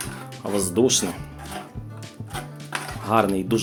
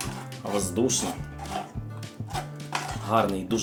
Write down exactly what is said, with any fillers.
воздушна. Гарний, дуже